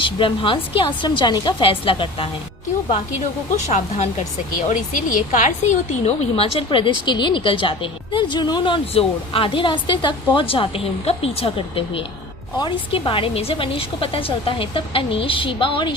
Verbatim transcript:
ब्रह्मांस के आश्रम जाने का फैसला करता है कि वो बाकी लोगों को सावधान कर सके और इसीलिए कार से वो तीनों हिमाचल प्रदेश के लिए निकल जाते हैं। इधर जुनून और जोड़ आधे रास्ते तक पहुंच जाते हैं उनका पीछा करते हुए। और इसके बारे में जब अनीश को पता चलता है तब अनीश, शिवा और